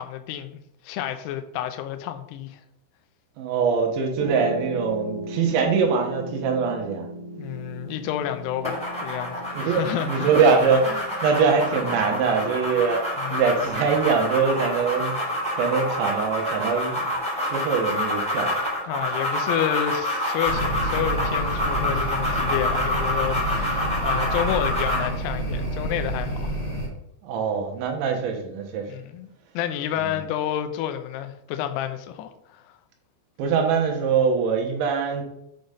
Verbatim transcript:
的定下一次打球的场地。哦，就就在那种提前定吗？要提前多长时间？嗯，一周两周吧，这个样子。一周两周，那这还挺难的，就是你得提前一两周才能才能抢到抢到之后的那个票。啊，也不是所有所有天数都是这么激烈的，比如说啊周末的比较难抢一点，周内的还好。哦，那那确实，那确实。嗯，那你一般都做什么呢？不上班的时候？不上班的时候，我一般